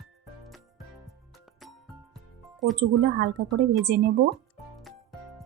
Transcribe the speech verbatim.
কচুগুলো হালকা করে ভেজে নেব।